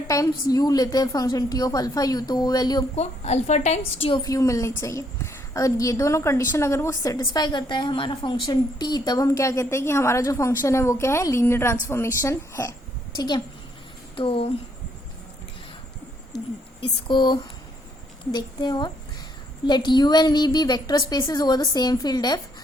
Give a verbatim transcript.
Times you लेते हैं function T of alpha u, तो वो वैल्यू आपको alpha times T of you मिलनी चाहिए। अगर ये दोनों कंडीशन अगर वो सेटिस्फाई करता है हमारा फंक्शन टी, तब हम क्या कहते हैं कि हमारा जो फंक्शन है वो क्या है, लीनियर ट्रांसफॉर्मेशन है। ठीक है, तो इसको देखते हैं और let you and we B vector spaces over the same field F.